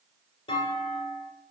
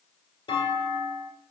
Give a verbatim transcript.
(no speech)